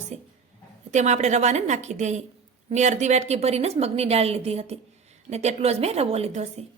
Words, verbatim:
તેમાં આપણે રવાને નાખી દઈએ. મેં અડધી વાટકી ભરીને જ મગની દાળ લીધી હતી અને તેટલો જ મેં રવો લીધો છે.